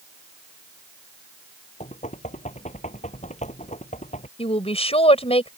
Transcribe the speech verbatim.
You will be sure to make